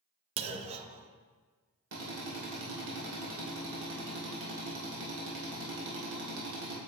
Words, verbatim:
(no speech)